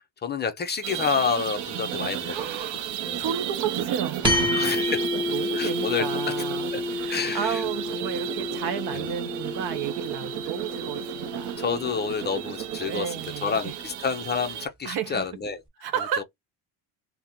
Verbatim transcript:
저는 그냥 택시기사분들한테 많이 혼내거든요. 저랑 똑같으세요. 너무 오늘 재밌다. 똑같은 아우 정말 이렇게 잘 맞는 분과 얘기를 나눠서 너무 즐거웠습니다. 저도 오늘 너무 즐 즐거웠습니다. 네. 저랑 비슷한 사람 찾기 쉽지 않은데 오늘 또